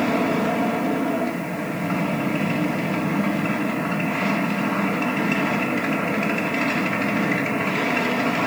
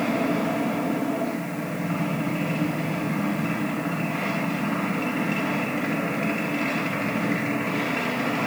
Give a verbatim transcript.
(no speech)